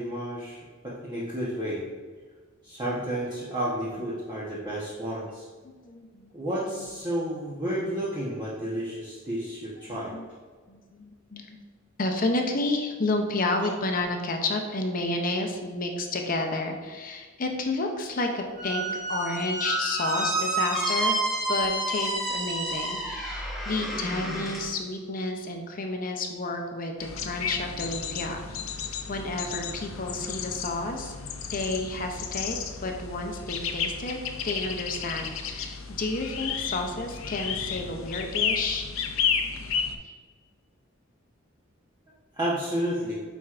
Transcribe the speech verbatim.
much, but in a good way. Sometimes ugly fruit are the best ones. What's so weird looking but delicious dish you tried? Definitely lumpia with banana ketchup and mayonnaise mixed together. It looks like a pink orange sauce disaster, but tastes amazing. The tanginess, sweetness, and creaminess work with the crunch of the lumpia. Whenever people see the sauce, they hesitate, but once they taste it, they understand. Do you think sauces can save a weird dish? Absolutely.